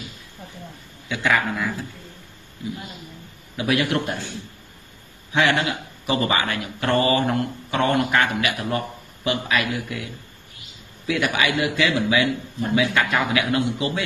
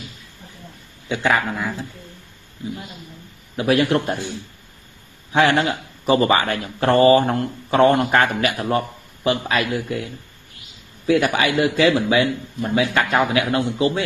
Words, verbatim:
แต่กระดาษนาครับเราไปยังกรุบแต่ให้อันนั้นอ่ะก็บ่บ่าได้อย่างกรอน้องกรอน้องกาตำแหน่งตลอดเพิ่มไอเลยเกย์พี่แต่ไอเลยเกย์เหมือนเบนเหมือนเบนกัดเจ้าตำแหน่งน้องสังคม